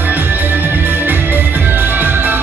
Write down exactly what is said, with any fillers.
(no speech)